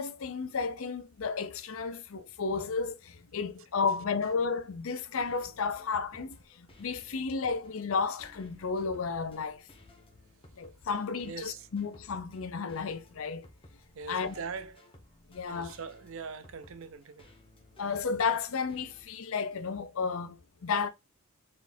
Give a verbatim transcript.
things, I think the external f- forces, it uh, whenever this kind of stuff happens, we feel like we lost control over our life, like somebody just Yes, moved something in our life, right? yes, And that. Uh, yeah, so, yeah, continue, continue. uh, so that's when we feel like, you know, uh, that